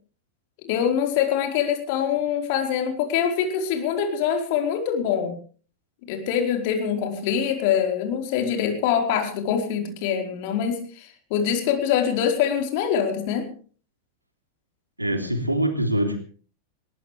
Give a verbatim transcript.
Eu não sei como é que eles estão fazendo, porque eu vi que o segundo episódio foi muito bom. Eu teve, teve um conflito, é, eu não sei direito qual parte do conflito que era, não, mas o diz que o episódio dois foi um dos melhores, né? É, se for um episódio